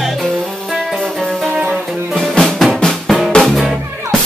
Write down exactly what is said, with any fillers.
(no speech)